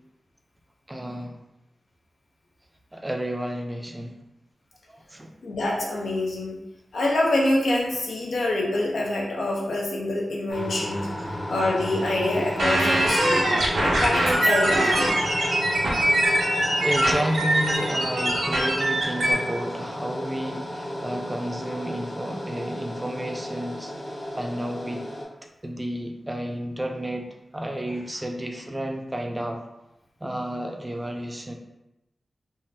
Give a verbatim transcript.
uh, a revaluation. That's amazing. I love when you can see the ripple effect of a single invention or the idea across the history. It connects everything. Exactly, uh, it made me think about how we uh, consume info, uh, informations, and now with the uh, internet, uh, it's a different kind of uh, revolution.